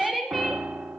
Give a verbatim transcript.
kidding me?